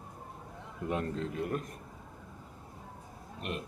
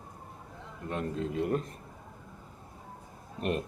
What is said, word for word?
rengı görüyoruz. Evet.